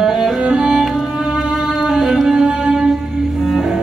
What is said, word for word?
(no speech)